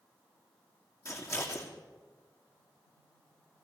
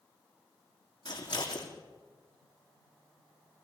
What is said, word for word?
(no speech)